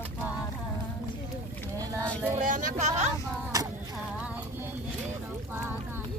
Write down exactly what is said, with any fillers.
Duriannya apa?